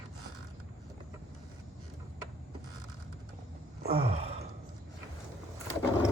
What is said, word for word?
Oh.